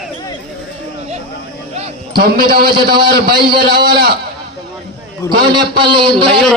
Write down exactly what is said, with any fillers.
తొమ్మిదవ జత వారు బయలుదేరి రావాలా. కోనేపల్లి